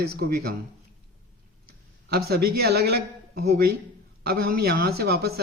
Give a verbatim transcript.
इसको भी कहूँ। अब सभी की अलग अलग हो गई। अब हम यहाँ से वापस